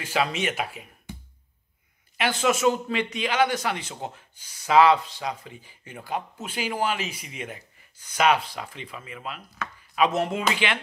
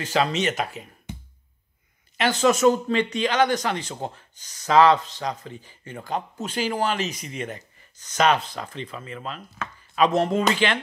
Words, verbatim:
Sami etaken. En zo zou het met die alle de sani soko saf safri. You know, kan pushen no ali si direct. Saf safri famir man. Abu ambu weekend.